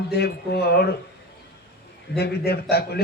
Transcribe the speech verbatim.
देव को और देवी देवता को